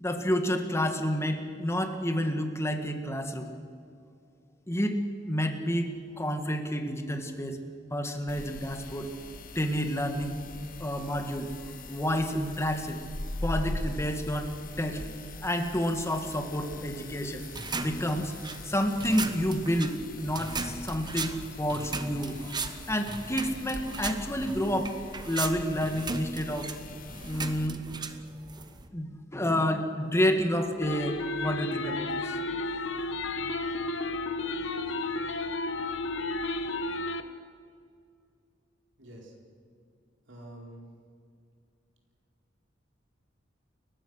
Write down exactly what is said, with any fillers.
The future classroom may not even look like a classroom. It might be confidently digital space, personalized dashboard, tiny learning uh, module, voice interaction, project based on text, and tones of support education becomes something you build, not something forced you. And kids might actually grow up loving learning instead of mm, uh, dreading of a. What do you think about this? Yes. Um,